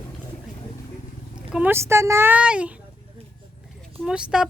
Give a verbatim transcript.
Kumusta, Nay? Kumusta